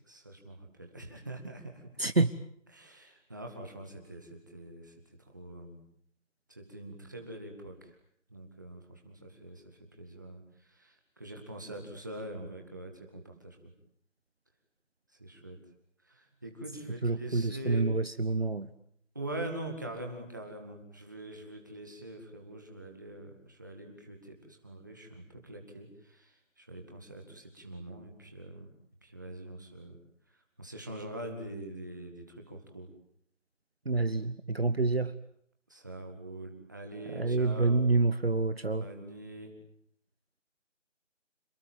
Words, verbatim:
Ça, je m'en rappelle. Ah, franchement, c'était c'était c'était trop, hem, c'était une très belle époque. Donc heu, franchement, ça fait ça fait plaisir, heu, que j'ai repensé à tout ça et en vrai que, ouais, tu sais, qu'on partage, quoi. C'est chouette. Écoute, je C'est vais te toujours cool de se remémorer laisser. ces moments, ouais. Ouais, non, carrément, carrément. Je vais je vais te laisser, frérot, je vais aller, heu, je vais aller me piauter parce qu'en vrai, je suis un peu claqué. Je vais aller penser à tous ces petits moments et puis, heu, et puis vas-y, on se on s'échangera des des des trucs qu'on retrouve. Vas-y, avec grand plaisir. Ça roule. Allez, Allez, bonne nuit ciao. mon frérot, ciao. Bonne nuit.